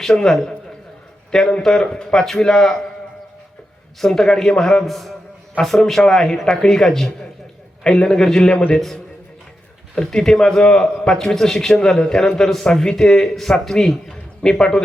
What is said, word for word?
शिक्षण झालं. त्यानंतर पाचवीला संत गाडगे महाराज आश्रमशाळा आहे टाकळी काजी, अहिल्यानगर जिल्ह्यामध्येच, तर तिथे माझं पाचवीचं शिक्षण झालं. त्यानंतर सहावी ते सातवी मी पाटोदा